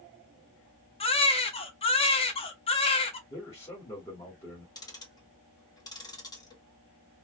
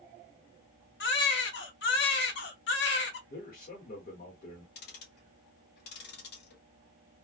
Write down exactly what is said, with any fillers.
There are seven of them out there.